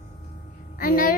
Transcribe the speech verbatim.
Another